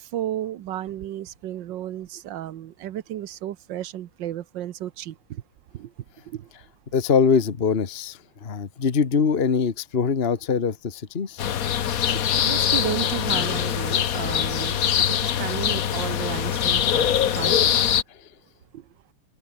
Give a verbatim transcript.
Pho, banh mi, spring rolls, um, everything was so fresh and flavorful and so cheap. That's always a bonus. Uh, did you do any exploring outside of the cities? Yes, we went to Hanoi, um, it was stunning with all the limestone art- architecture.